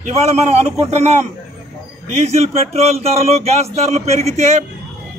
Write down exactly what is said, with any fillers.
ఇవాళ మనం అనుకుంటున్నాం డీజిల్ పెట్రోల్ ధరలు గ్యాస్ ధరలు పెరిగితే